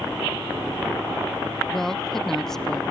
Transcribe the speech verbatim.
Wealth could not support